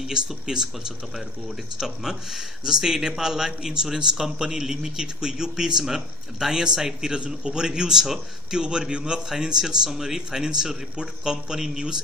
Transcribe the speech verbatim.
यस्तो पेज खोल्छ तपाईहरुको डेस्कटपमा। जस्तै नेपाल लाइफ इन्स्योरेन्स कम्पनी लिमिटेडको यो पेजमा दायाँ साइडतिर जुन ओभरभ्यू छ त्यो ओभरभ्यूमा financial summary, financial report, company news